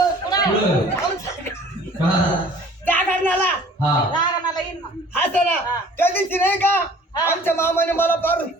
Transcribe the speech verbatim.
जागरणाला हा जागरणाला येईन हा सर त्या दिवशी नाही का आमच्या मामाने मला फार